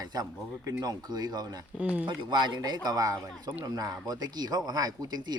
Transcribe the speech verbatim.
ซ้ำเพราะเป็นน้องเคยเขานะเขาจะว่าจังได๋ก็ว่าไปสมน้ำหน้าบ่ตะกี้เขาก็ให้กูจังซี่